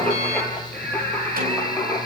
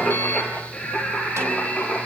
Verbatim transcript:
(no speech)